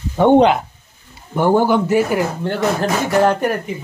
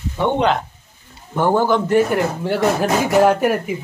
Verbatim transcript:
बहू बहू को हम देख रहे हो, मेरे को ठंडी डराते रहती है।